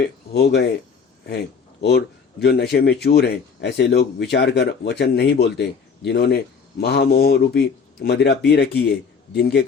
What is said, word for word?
हो गए हैं और जो नशे में चूर हैं, ऐसे लोग विचार कर वचन नहीं बोलते, जिन्होंने महामोह रूपी मदिरा पी रखी है, जिनके